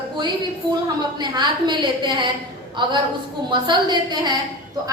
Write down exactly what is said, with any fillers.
कोई भी फूल हम अपने हाथ में लेते हैं, अगर उसको मसल देते हैं तो